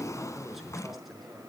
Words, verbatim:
I was contrasting here.